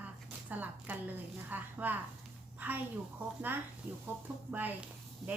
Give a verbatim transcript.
สลับกันเลยนะคะว่าไพ่อยู่ครบนะอยู่ครบทุกใบแด